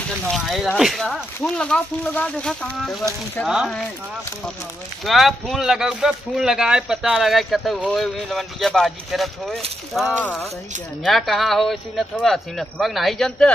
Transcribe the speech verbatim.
Phone लगाओ phone लगाओ देखा कहाँ क्या फोन लगाओ फोन लगाए पता लगाए कत हो लवंडिया बाजी करत हो यहाँ कहाँ हो सीनत हुआ सीनत नहीं जानते।